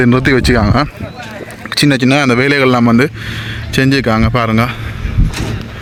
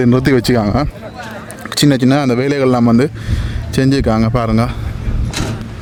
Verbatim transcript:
நிறுத்தி வச்சுக்காங்க. சின்ன சின்ன அந்த வேலைகள்லாம் வந்து செஞ்சுருக்காங்க பாருங்கள்.